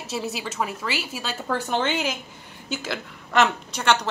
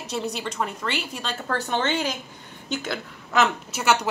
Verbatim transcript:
Jamie Zebra twenty-three. If you'd like a personal reading, you could um, check out the